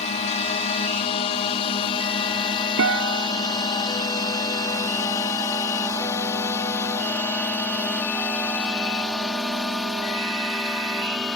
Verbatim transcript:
(no speech)